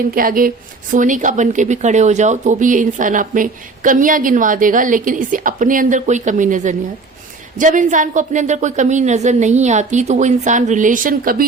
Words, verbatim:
इनके आगे सोने का बन के भी खड़े हो जाओ तो भी ये इंसान आप में कमियां गिनवा देगा, लेकिन इसे अपने अंदर कोई कमी नजर नहीं आती। जब इंसान को अपने अंदर कोई कमी नजर नहीं आती तो वो इंसान रिलेशन कभी